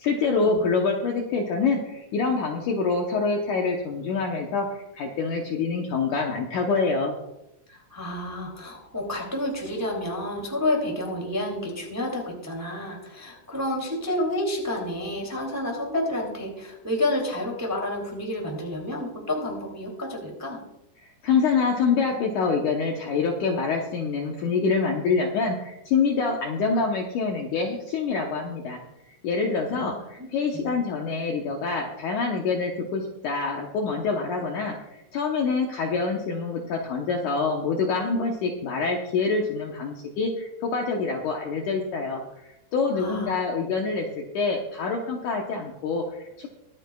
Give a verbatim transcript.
실제로 글로벌 프로젝트에서는 이런 방식으로 서로의 차이를 존중하면서 갈등을 줄이는 경우가 많다고 해요. 아, 어, 갈등을 줄이려면 서로의 배경을 이해하는 게 중요하다고 했잖아. 그럼 실제로 회의 시간에 상사나 선배들한테 의견을 자유롭게 말하는 분위기를 만들려면 어떤 방법이 효과적일까? 상사나 선배 앞에서 의견을 자유롭게 말할 수 있는 분위기를 만들려면 심리적 안정감을 키우는 게 핵심이라고 합니다. 예를 들어서 회의 시간 전에 리더가 다양한 의견을 듣고 싶다라고 먼저 말하거나 처음에는 가벼운 질문부터 던져서 모두가 한 번씩 말할 기회를 주는 방식이 효과적이라고 알려져 있어요. 또 아, 누군가 의견을 냈을 때 바로 평가하지 않고